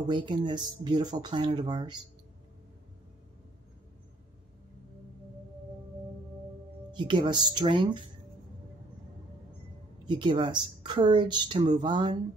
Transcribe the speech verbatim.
Awaken this beautiful planet of ours. You give us strength. You give us courage to move on.